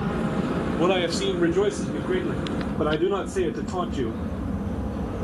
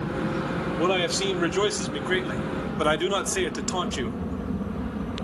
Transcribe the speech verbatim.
What I have seen rejoices me greatly, but I do not say it to taunt you.